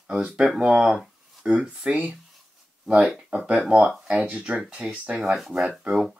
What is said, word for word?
it was a bit more oomphy, like a bit more energy drink tasting, like Red Bull.